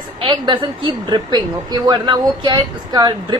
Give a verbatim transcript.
egg doesn't keep dripping, okay? वरना वो क्या है, उसका ड्रिप